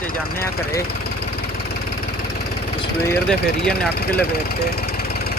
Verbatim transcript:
ਤੇ ਜਾਂਦੇ ਆ ਘਰੇ। ਸਵੇਰ ਦੇ ਫੇਰੀ ਜਾਂਦੇ ਅੱਠ ਕਿੱਲੇ ਵੇਚ ਕੇ।